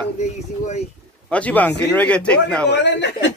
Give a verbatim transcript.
Easy way. What you banking? We're gonna take now.